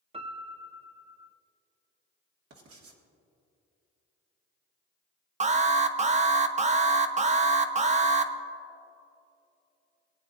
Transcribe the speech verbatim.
(no speech)